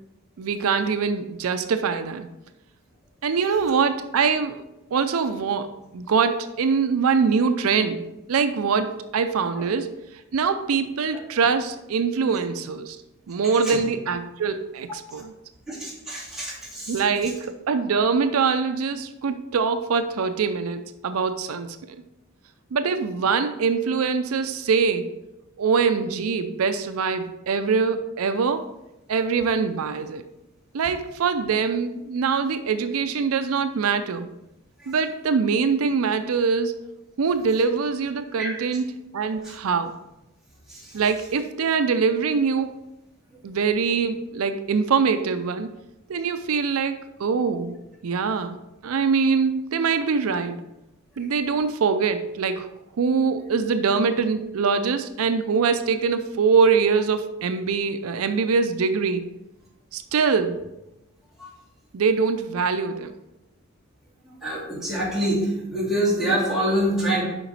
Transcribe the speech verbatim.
We can't even justify that. And you know what? I also wa- got in one new trend. Like what I found is now people trust influencers more than the actual experts. Like a dermatologist could talk for thirty minutes about sunscreen. But if one influencer say, O M G, best vibe ever, ever, everyone buys it. Like for them, now the education does not matter. But the main thing matters is who delivers you the content and how. Like if they are delivering you very like informative one, then you feel like, oh yeah, I mean they might be right, but they don't forget like who is the dermatologist and who has taken a four years of M B, uh, M B B S degree. Still they don't value them. Uh, exactly, because they are following trend.